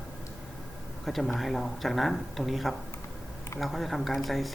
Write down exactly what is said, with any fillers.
ก็จะมาให้เราจากนั้นตรงนี้ครับเราก็จะทำการใส่